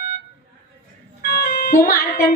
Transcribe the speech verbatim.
Kumar